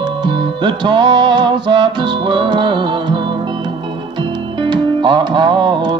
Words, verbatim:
The toils of this world are all